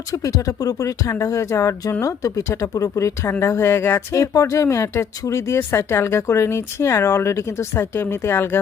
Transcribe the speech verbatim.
করছি পিঠাটা পুরোপুরি ঠান্ডা হয়ে যাওয়ার জন্য। তো পিঠাটা পুরোপুরি ঠান্ডা হয়ে গেছে। এই পর্যায়ে আমি একটা ছুরি দিয়ে সাইডটা আলগা করে নিচ্ছি। আর অলরেডি কিন্তু সাইডটা এমনিতে আলগা